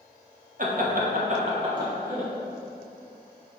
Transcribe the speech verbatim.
(no speech)